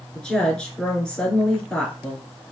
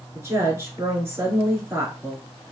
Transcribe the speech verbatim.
The judge, grown suddenly thoughtful,